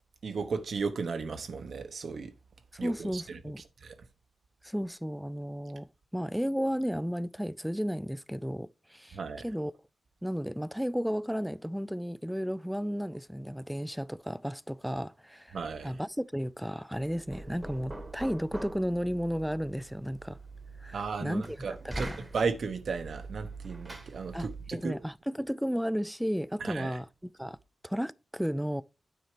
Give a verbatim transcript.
居心地良くなりますもんね。そういうそうそう旅行してるそう。時って。そうそう。あのーまあ、英語はね、あんまりタイ通じないんですけど、はい。けど、なので、まあ、タイ語がわからないと本当にいろいろ不安なんですよね。だから電車とかバスとか、あ、はい。バスというか、あれですね。なんかもうタイ独特の乗り物があるんですよ。なんか、あー、あの、なんていうんだなんか、ちょっとったかな。バイクみたいな、なんていうんだっけ、あの、トゥあ、えっとね、クトゥク、あ、トゥクトゥクもあるし、あとはい。は、なんか、トラックの、